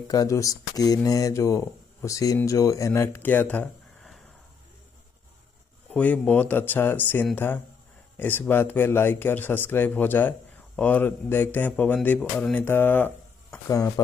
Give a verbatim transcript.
का जो स्किन है, जो सीन जो एनेक्ट किया था वही बहुत अच्छा सीन था। इस बात पे लाइक और सब्सक्राइब हो जाए। और देखते हैं पवनदीप और अनीता